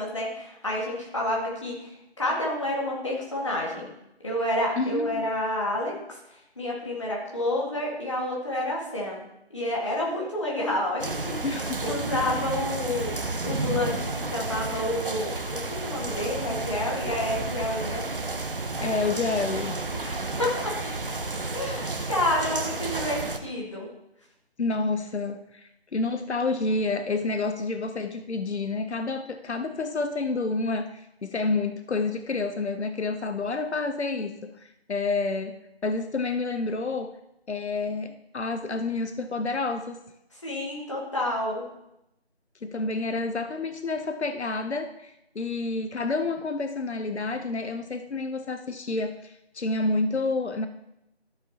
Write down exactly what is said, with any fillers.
né? Aí a gente falava que cada um era uma personagem. Eu era, uhum. eu era a Alex, minha prima era Clover e a outra era a Sam. E era muito legal. A gente usava o, o blunt que chamava o... o nome dele? É Jerry? É Jerry, né? É, o Jerry. Cara, é muito divertido. Nossa, que nostalgia. Esse negócio de você dividir, né? Cada, cada pessoa sendo uma. Isso é muito coisa de criança mesmo, né? A criança adora fazer isso. É, mas isso também me lembrou é, as, as meninas superpoderosas. Sim, total. Que também era exatamente nessa pegada. E cada uma com personalidade, né? Eu não sei se nem você assistia. Tinha muito...